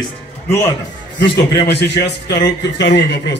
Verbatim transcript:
Ну ладно. Ну что, прямо сейчас второй, второй вопрос.